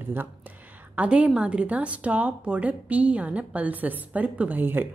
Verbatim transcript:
அதுதான். அதே மாதிரி தான் ஸ்டாப்போட பீயான பல்சஸ், பருப்பு வகைகள்.